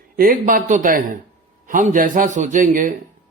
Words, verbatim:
एक बात तो तय है, हम जैसा सोचेंगे